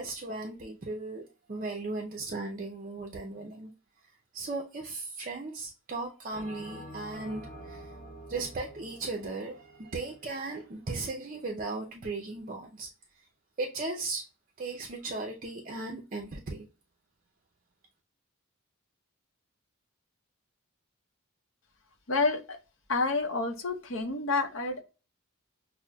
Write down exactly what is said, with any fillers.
Best when people value understanding more than winning. So, if friends talk calmly and respect each other, they can disagree without breaking bonds. It just takes maturity and empathy. Well, I also think that